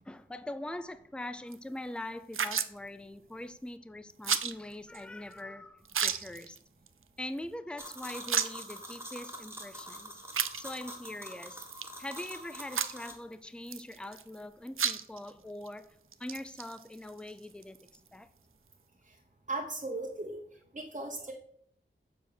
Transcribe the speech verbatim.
But the ones that crashed into my life without warning forced me to respond in ways I've never rehearsed. And maybe that's why they leave the deepest impressions. So I'm curious. Have you ever had a struggle that changed your outlook on people or on yourself in a way you didn't expect? Absolutely. Because the